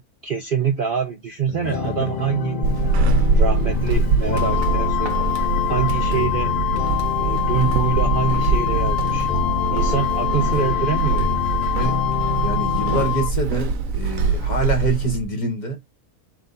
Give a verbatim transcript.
Kesinlikle abi. Düşünsene adam hangi rahmetli Mehmet Akif Ersoy hangi şeyle e, duyguyla hangi şeyle yazmış. İnsan akıl sır erdiremiyor. Yani yıllar geçse de e, hala herkesin dilinde